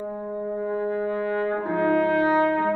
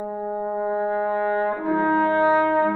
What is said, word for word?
(no speech)